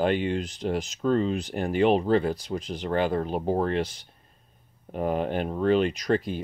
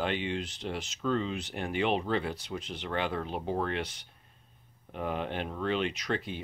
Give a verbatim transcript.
I used uh, screws and the old rivets, which is a rather laborious uh, and really tricky